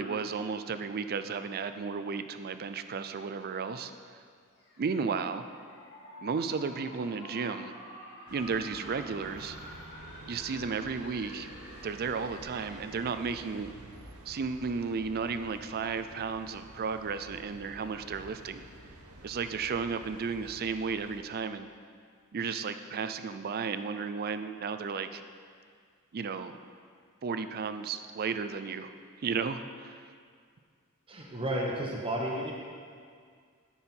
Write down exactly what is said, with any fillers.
was almost every week I was having to add more weight to my bench press or whatever else. Meanwhile, most other people in the gym, you know, there's these regulars, you see them every week, they're there all the time, and they're not making seemingly not even like five pounds of progress in their how much they're lifting. It's like they're showing up and doing the same weight every time, and you're just like passing them by and wondering why now they're like, you know, forty pounds lighter than you, you know? Right, because the body